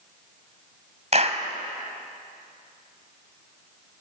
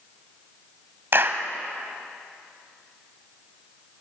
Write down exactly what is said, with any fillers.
(no speech)